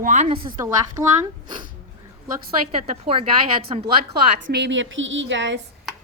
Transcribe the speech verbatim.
One, this is the left lung. Looks like that the poor guy had some blood clots, maybe a P E, guys.